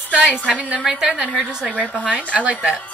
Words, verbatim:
It's nice having them right there and then her just like right behind. I like that.